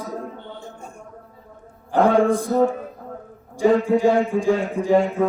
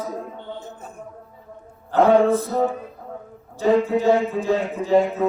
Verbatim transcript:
আমার রাসূল যাইতে যাইতে যাইতে যাইতে